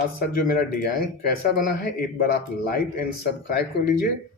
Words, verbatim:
साथ साथ जो मेरा डिजाइन कैसा बना है एक बार आप लाइक एंड सब्सक्राइब कर लीजिए।